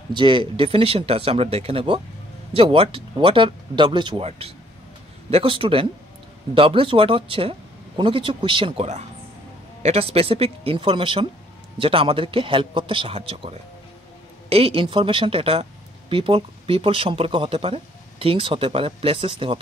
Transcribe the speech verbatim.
যে ডেফিনিশনটা আছে আমরা দেখে নেব যে what what are WH word. দেখো স্টুডেন্ট, ডব্লিউএইচ ওয়ার্ড হচ্ছে কোনো কিছু কোয়েশ্চেন করা, এটা স্পেসিফিক ইনফরমেশন যেটা আমাদেরকে হেল্প করতে সাহায্য করে। এই ইনফরমেশনটা এটা পিপল পিপল সম্পর্কে হতে পারে, থিংস হতে পারে, প্লেসেস হতে